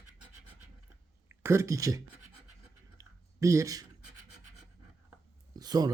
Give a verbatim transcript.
kırk iki. bir. Sonra